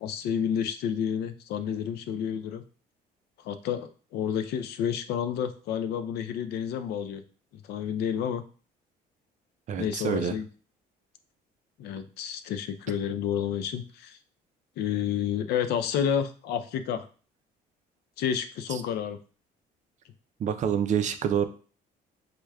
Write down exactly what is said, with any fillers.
Asya'yı birleştirdiğini zannederim, söyleyebilirim. Hatta oradaki Süveyş kanalı galiba bu nehri denize mi bağlıyor? Tam emin değilim ama. Evet Neyse orası. öyle. Evet, teşekkür ederim doğrulama için. Ee, evet, Asya ile Afrika. C şıkkı son kararım. Bakalım C şıkkı doğru.